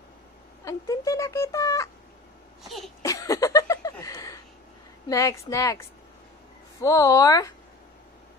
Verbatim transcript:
Ang tinti na kita. Next, next. Four.